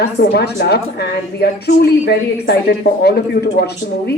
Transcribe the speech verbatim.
So much love, and we are truly very excited for all of you to watch the movie.